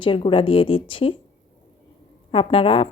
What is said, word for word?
মরিচের গুঁড়া দিয়ে দিচ্ছি। আপনারা